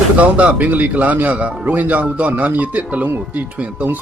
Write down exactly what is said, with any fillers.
တကောင်းသားဘင်္ဂလီကလားများကရိုဟင်ဂျာဟူသောနာမည်တစ်တလုံးကိုတီထွင်သုံး